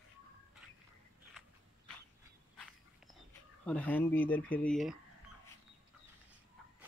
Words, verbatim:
और हैन भी इधर फिर रही है।